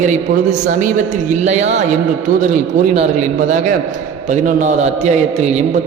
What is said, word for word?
இப்பொழுது சமீபத்தில் இல்லையா என்று தூதர்கள் கூறினார்கள் என்பதாக பதினொன்றாவது அத்தியாயத்தில் எண்பத்தி